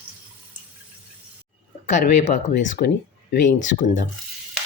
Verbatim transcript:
కరివేపాకు వేసుకొని వేయించుకుందాం.